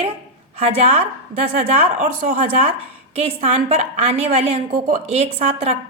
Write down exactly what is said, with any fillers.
हजार, दस हजार और सौ हजार के स्थान पर आने वाले अंकों को एक साथ रख